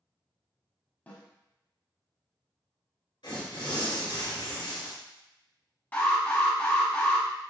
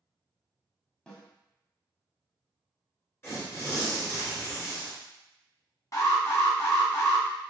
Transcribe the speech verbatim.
(no speech)